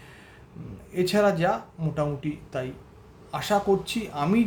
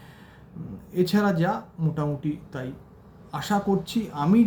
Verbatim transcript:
এছাড়া যা মোটামুটি তাই আশা করছি আমি